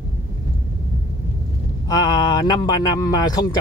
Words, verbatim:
à, năm ba năm không